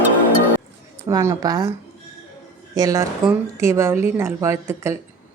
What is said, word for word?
வாங்கப்பா. எல்லாருக்கும் தீபாவளி நல்வாழ்த்துக்கள்.